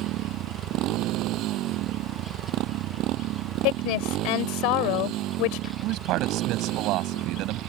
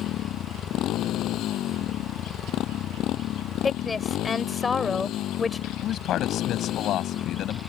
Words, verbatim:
Sickness and sorrow, which... It was part of Smith's philosophy that a